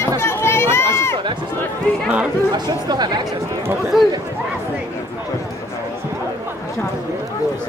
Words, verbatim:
I should still have access to it. Huh? I should still have access to it. Okay.